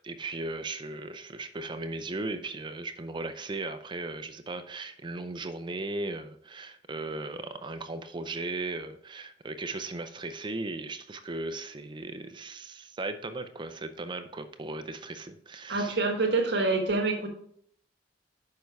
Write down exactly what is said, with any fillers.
Et puis, heu, je je je peux fermer mes yeux et puis, heu, je peux me relaxer après, heu, je sais pas, une longue journée, heu heu, un grand projet, heu heu, quelque chose qui m'a stressé et je trouve que c'est ça aide pas mal, quoi, ça aide pas mal, quoi, pour, heu, déstresser. Ah, tu aimes peut-être, heu, tu aimes écouter